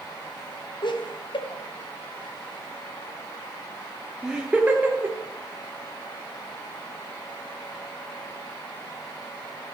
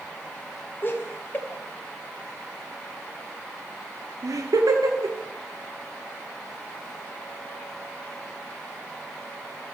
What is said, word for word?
(no speech)